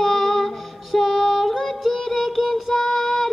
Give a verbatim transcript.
Sorgutxirekin